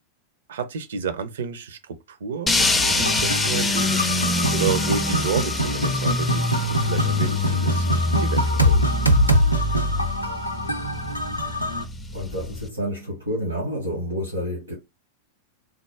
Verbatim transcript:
Hat sich diese anfängliche Struktur irgendwie verändert oder wo ist die Sorge zumindest war, dass es vielleicht ein wenig dieses eventuell? Und was ist jetzt seine Struktur genau? Also, um wo ist er ge